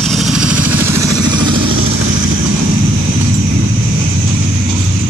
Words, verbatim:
(no speech)